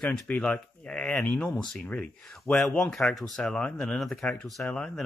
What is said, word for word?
going to be like any normal scene, really, where one character will say a line, then another character will say a line, then